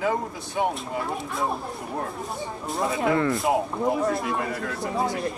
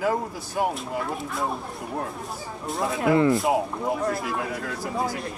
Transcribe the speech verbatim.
know the song, I wouldn't know the words. But I know mm. the song, obviously, when I heard somebody singing it.